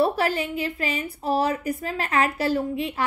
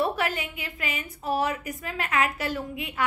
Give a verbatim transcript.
तो कर लेंगे फ्रेंड्स। और इसमें मैं ऐड कर लूँगी